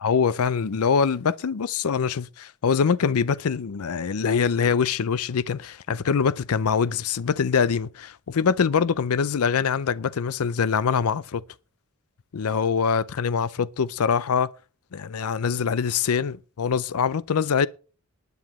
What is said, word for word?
هو فعلا اللي هو الباتل. بص انا شوف، هو زمان كان بيباتل آه، اللي هي اللي هي وش الوش دي، كان انا فاكر له باتل كان مع ويجز، بس الباتل دي قديمه. وفي باتل برضه كان بينزل اغاني، عندك باتل مثلا زي اللي عملها مع عفروتو، اللي هو اتخانق مع عفروتو بصراحه، يعني نزل عليه دسين، هو نزل عفروتو نزل عليه